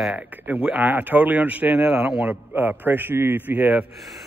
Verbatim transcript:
back. And we, I, I totally understand that. I don't want to uh, pressure you if you have